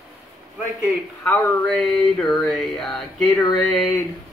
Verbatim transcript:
like a Powerade or a uh, Gatorade